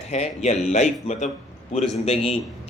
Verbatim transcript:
है या लाइफ मतलब पूरी ज़िंदगी